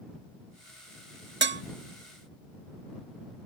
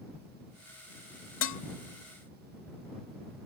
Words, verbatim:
(no speech)